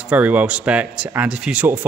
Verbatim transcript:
very well spec'd, and if you sort of